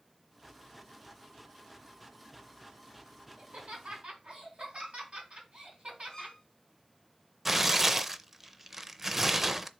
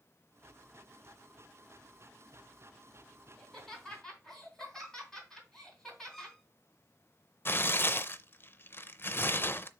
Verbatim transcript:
(no speech)